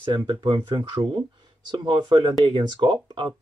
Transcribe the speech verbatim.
exempel på en funktion som har följande egenskap att